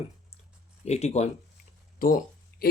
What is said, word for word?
একটি কয়েন। তো